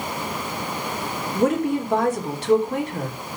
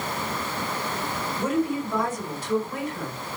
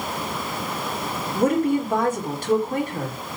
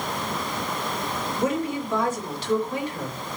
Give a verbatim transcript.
Would it be advisable to acquaint her